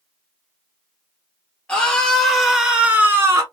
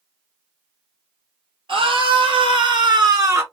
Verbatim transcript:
(no speech)